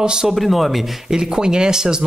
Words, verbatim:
o sobrenome, ele conhece as